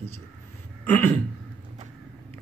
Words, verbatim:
कीजिए।